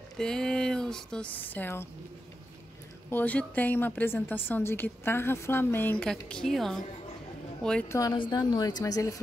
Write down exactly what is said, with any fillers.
Deus do céu. Hoje tem uma apresentação de guitarra flamenca aqui, ó. oito horas da noite, mas ele